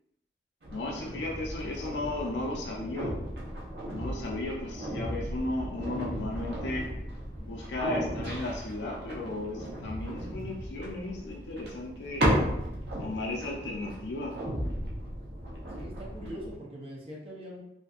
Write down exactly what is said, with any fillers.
No, eso, fíjate, eso, eso no, no lo sabía. No lo sabía, pues ya ves, uno, uno normalmente busca estar en la ciudad, pero eso también es una opción, ¿eh? Está interesante tomar esa alternativa. Sí, está curioso porque me decía que había